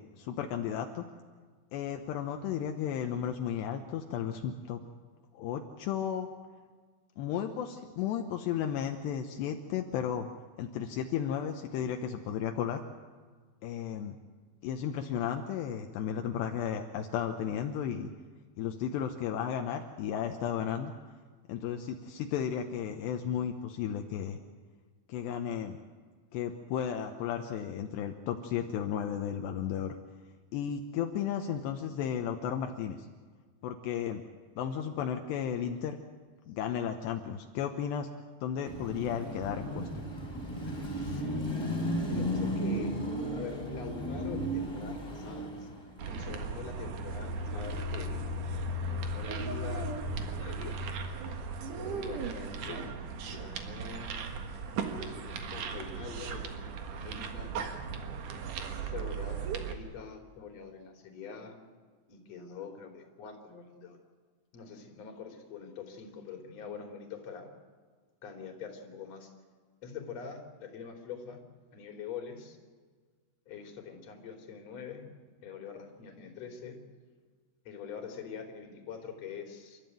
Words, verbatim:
súper candidato, eh, pero no te diría que números muy altos, tal vez un top ocho, muy, posi- muy posiblemente siete, pero entre el siete y el nueve sí te diría que se podría colar. Em, y es impresionante eh, también la temporada que ha estado teniendo y, y los títulos que va a ganar y ha estado ganando. Entonces sí, sí te diría que es muy posible que, que gane, que pueda colarse entre el top siete o nueve del Balón de Oro. ¿Y qué opinas entonces de Lautaro Martínez? Porque vamos a suponer que el Inter gane la Champions. ¿Qué opinas? ¿Dónde podría él quedar el puesto? Pienso que, a ver, Lautaro la temporada pasada, y sobre todo la temporada pasada con, con la Liga, con la Liga francesa, fue el goleador en la Serie A y quedó creo que cuarto en el Balón de Oro. No sé si, no me acuerdo si estuvo en el top cinco, pero tenía buenos méritos para candidatearse un poco más. Esta temporada la tiene más floja a nivel de goles. He visto que en Champions tiene nueve, el goleador Rafinha tiene trece, el goleador de Serie A tiene veinticuatro, que es